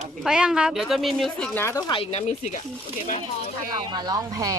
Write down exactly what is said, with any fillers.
พอยังครับเดี๋ยวจะมีมิวสิกนะต้องถ่ายอีกนะมิวสิกอ่ะโอเคป่ะโอเคเรามาล่องแพ